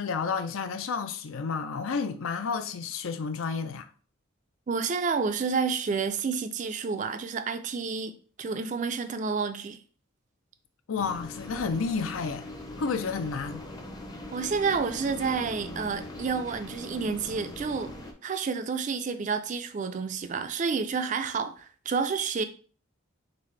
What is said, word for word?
聊到你现在在上学嘛，我还蛮好奇是学什么专业的呀？我现在我是在学信息技术吧，就是 I T，就 Information Technology。哇塞，那很厉害耶，会不会觉得很难？我现在我是在呃 Year One，就是一年级，就他学的都是一些比较基础的东西吧，所以也觉得还好，主要是学。